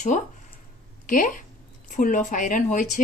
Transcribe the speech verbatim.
છો કે full of iron હોય છે.